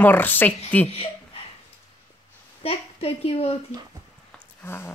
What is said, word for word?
Morsetti. Te per chi voti? Ah.